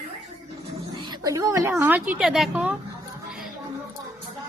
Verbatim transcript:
বলে হাঁচিটা দেখো।